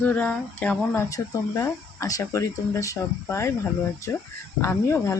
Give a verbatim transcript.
বন্ধুরা কেমন আছো তোমরা? আশা করি তোমরা সবাই ভালো আছো, আমিও ভালো